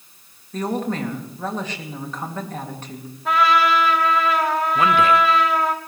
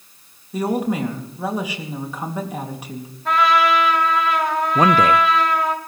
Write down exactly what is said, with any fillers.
the old man relishing the recumbent attitude. One day,